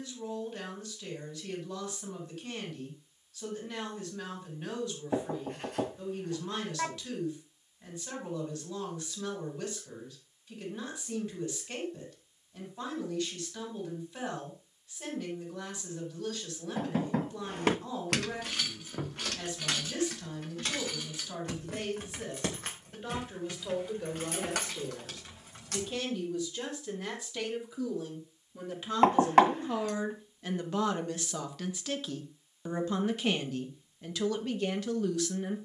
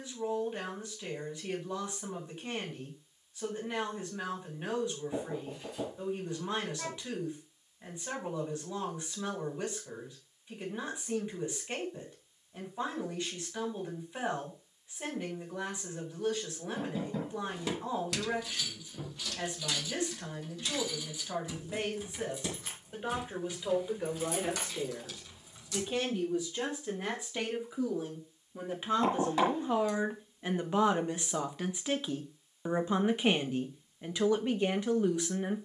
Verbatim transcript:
his roll down the stairs, he had lost some of the candy, so that now his mouth and nose were free, though he was minus a tooth and several of his long smeller whiskers. She could not seem to escape it, and finally she stumbled and fell, sending the glasses of delicious lemonade flying in all directions. As by this time the children had started to bathe Zip, the doctor was told to go right upstairs. The candy was just in that state of cooling when the top is a little hard and the bottom is soft and sticky upon the candy until it began to loosen and